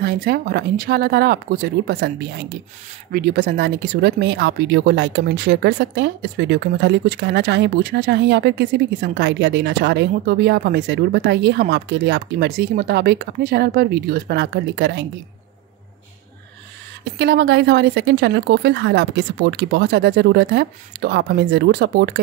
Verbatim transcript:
Science हैं और इंशाअल्लाह ताला आपको ज़रूर पसंद भी आएंगे। वीडियो पसंद आने की सूरत में आप वीडियो को लाइक कमेंट शेयर कर सकते हैं। इस वीडियो के मुतालिक कुछ कहना चाहें, पूछना चाहें या फिर किसी भी किस्म का आइडिया देना चाह रहे हों तो भी आप हमें ज़रूर बताइए। हम आपके लिए आपकी मर्ज़ी के मुताबिक अपने चैनल पर वीडियोज़ बनाकर लेकर आएंगे। इसके अलावा गाइस हमारे सेकंड चैनल को फ़िलहाल आपके सपोर्ट की बहुत ज़्यादा ज़रूरत है, तो आप हमें ज़रूर सपोर्ट करें।